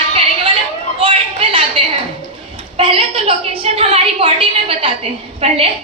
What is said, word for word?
करेंगे बोले बोर्ड पे लाते हैं। पहले तो लोकेशन हमारी बॉडी में बताते हैं, पहले